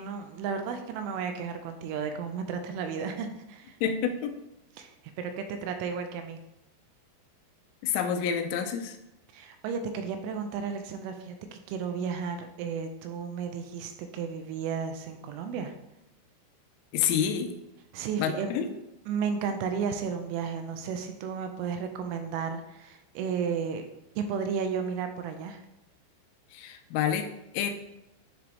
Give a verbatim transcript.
No, la verdad es que no me voy a quejar contigo de cómo me trata la vida. Espero que te trate igual que a mí. ¿Estamos bien entonces? Oye, te quería preguntar, Alexandra, fíjate que quiero viajar. Eh, tú me dijiste que vivías en Colombia. Sí. Sí, fí- eh, Bacán. me encantaría hacer un viaje. No sé si tú me puedes recomendar eh, qué podría yo mirar por allá. Vale. Eh,